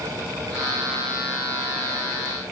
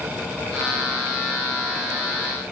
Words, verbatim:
(no speech)